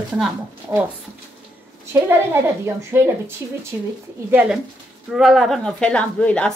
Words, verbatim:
Tamam olsun. Şeylerine de diyorum şöyle bir çivi çivi gidelim. Buralarını falan böyle